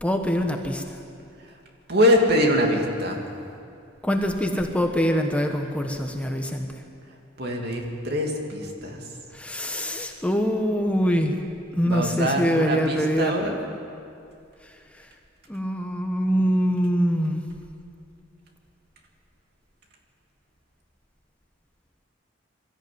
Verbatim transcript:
¿Puedo pedir una pista? Puedes pedir una pista. ¿Cuántas pistas puedo pedir dentro del concurso, señor Vicente? Puedes pedir tres pistas. Uy, no ¿Nos sé si debería pedir. Mm.